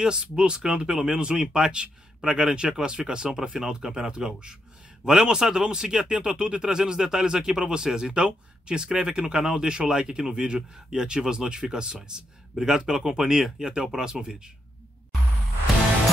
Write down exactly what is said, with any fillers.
buscando pelo menos um empate para garantir a classificação para a final do Campeonato Gaúcho. Valeu, moçada, vamos seguir atento a tudo e trazendo os detalhes aqui para vocês. Então, te inscreve aqui no canal, deixa o like aqui no vídeo e ativa as notificações. Obrigado pela companhia e até o próximo vídeo.